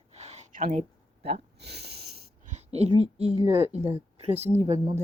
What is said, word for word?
J'en ai pas. Et lui, il, il a placé, il va demander